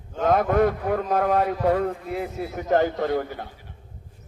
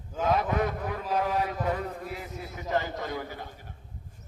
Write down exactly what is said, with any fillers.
राघोपुर मरवारी बहुउद्देशीय सिंचाई परियोजना।